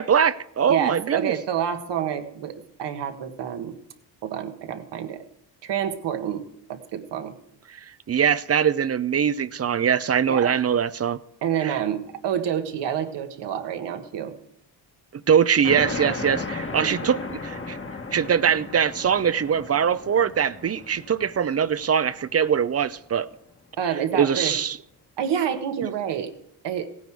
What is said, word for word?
Black. Oh yes. my goodness. Okay, the last song I was I had was um hold on, I gotta find it. Transportin'. That's a good song. Yes, that is an amazing song. Yes, I know yeah. I know that song. And then um oh Doechii. I like Doechii a lot right now too. Doechii, yes, yes, yes. Uh, she took she, that, that that song that she went viral for, that beat, she took it from another song. I forget what it was, but um, is that it was for, a, uh, yeah, I think you're right. It,